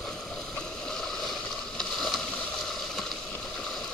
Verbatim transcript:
(no speech)